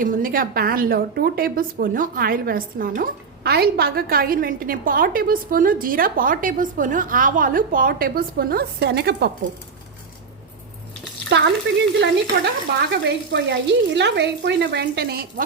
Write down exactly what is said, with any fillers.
ముందుగా ప్యాన్లో two table spoon oil వేస్తున్నాను. ఆయిల్ బాగా కాగిన వెంటనే పావు టేబుల్ స్పూను జీరా, పావు టేబుల్ స్పూను ఆవాలు, పావు టేబుల్ స్పూను శనగపప్పు. తాలింపు గింజలన్నీ కూడా బాగా వేగిపోయాయి. ఇలా వేగిపోయిన వెంటనే